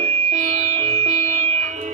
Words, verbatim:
(no speech)